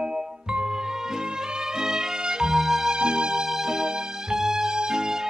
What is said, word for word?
(no speech)